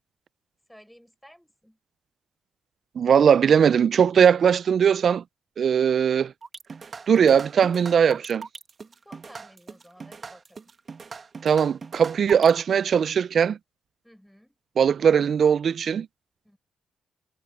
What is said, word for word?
Söyleyeyim ister misin? Valla bilemedim. Çok da yaklaştın diyorsan eee, dur ya bir tahmin daha yapacağım. Son tahminin o zaman, hadi bakalım. Tamam, kapıyı açmaya çalışırken Hı hı. balıklar elinde olduğu için